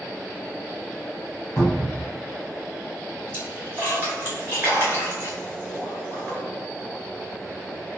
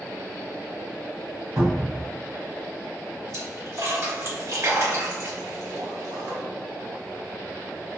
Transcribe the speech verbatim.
(no speech)